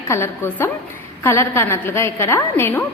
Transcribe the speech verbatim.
colour కోసం colour కానట్లుగా ఇక్కడ నేను